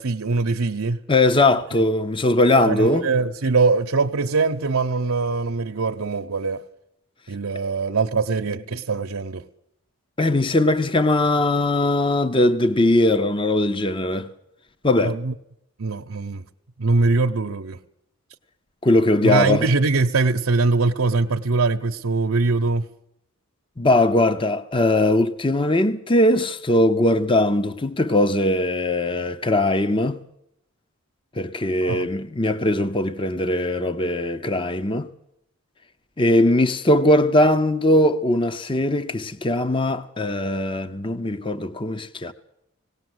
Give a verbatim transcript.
Figli- uno dei figli? Eh, esatto, mi sto Eh, non- sbagliando? eh, sì, l'ho- ce l'ho presente, ma non, non mi ricordo mo qual è il- l'altra serie che sta facendo. Eh, mi sembra che si chiama The, The Bear, una roba del genere. Vabbè, No, no, non, non mi ricordo proprio. quello che Ma odiava. invece te che stai, stai vedendo qualcosa in particolare in questo periodo? Bah, guarda, eh, ultimamente sto guardando tutte cose crime, Ah, perché mi ha preso un po' di prendere robe crime. E mi sto guardando una serie che si chiama, eh, non mi ricordo come si chiama.